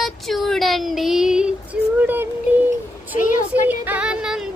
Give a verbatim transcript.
చూడండి చూడండి చూసి ఆనంద